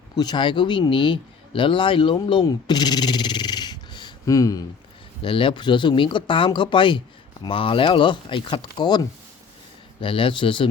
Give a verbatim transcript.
ผู้ชายก็วิ่งหนีแล้วไล่ล้มลงอืมแล้วแล้วเสือสมิงก็ตามเข้าไปมาแล้วเหรอไอ้ฆาตกรแล้วแล้วเสือส